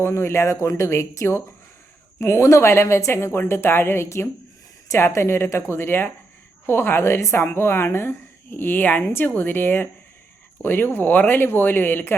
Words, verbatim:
ഒന്നുമില്ലാതെ കൊണ്ട് വയ്ക്കുമോ. മൂന്ന് വലം വെച്ച് അങ്ങ് കൊണ്ട് താഴെ വയ്ക്കും. ചാത്തന്നൂരത്തെ കുതിര ഓ അതൊരു സംഭവമാണ്. ഈ അഞ്ച് കുതിരയെ ഒരു ഉറൽ പോലും ഏൽക്കാൻ